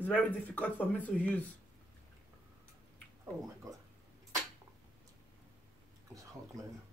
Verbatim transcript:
It's very difficult for me to use. Oh my God. It's hot, man.